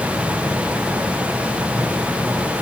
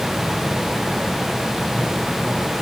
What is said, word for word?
(no speech)